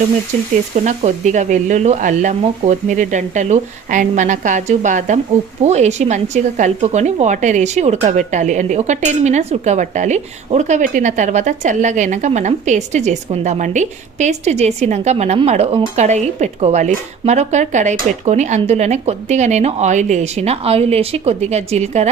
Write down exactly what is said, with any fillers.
మిర్చిలు తీసుకున్న, కొద్దిగా వెల్లుల్లి, అల్లము, కొత్తిమీర డంటలు అండ్ మన కాజు బాదం, ఉప్పు వేసి మంచిగా కలుపుకొని వాటర్ వేసి ఉడకబెట్టాలి అండి. ఒక టెన్ మినిట్స్ ఉడకబెట్టాలి. ఉడకబెట్టిన తర్వాత చల్లగైనాక మనం పేస్ట్ చేసుకుందామండి. పేస్ట్ చేసినాక మనం మరో కడాయి పెట్టుకోవాలి. మరొక కడాయి పెట్టుకొని అందులోనే కొద్దిగా నేను ఆయిల్ వేసిన ఆయిల్ వేసి కొద్దిగా జీలకర్ర